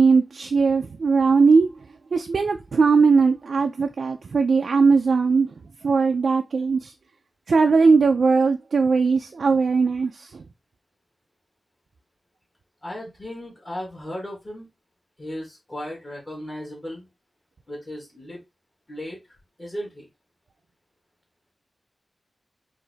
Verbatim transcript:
named Chief Rowney. He's been a prominent advocate for the Amazon for decades, traveling the world to raise awareness. I think I've heard of him. He is quite recognizable with his lip plate, isn't he?